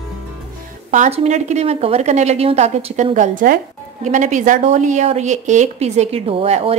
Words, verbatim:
पाँच मिनट के लिए मैं कवर करने लगी हूँ ताकि चिकन गल जाए। ये मैंने पिज़्ज़ा डो लिया और ये एक पिज़्ज़े की डो है और